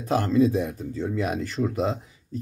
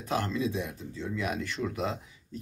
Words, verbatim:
tahmin ederdim diyorum. Yani şurada